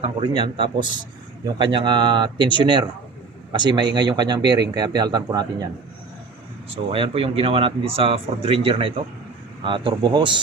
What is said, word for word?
ko rin yan. Tapos yung kanyang uh, tensioner, kasi maingay yung kanyang bearing, kaya pinalitan po natin yan. So ayan po yung ginawa natin dito sa Ford Ranger na ito, uh, turbo hose.